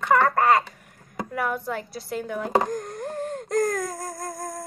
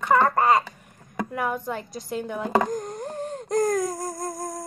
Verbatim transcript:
carpet. And I was like, just sitting there like,